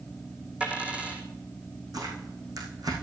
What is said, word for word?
(no speech)